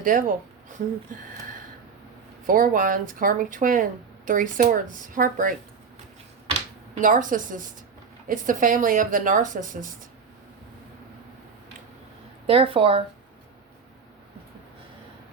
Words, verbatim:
Devil. Four Wands, Karmic Twin, Three Swords, Heartbreak, Narcissist. It's the family of the narcissist. Therefore,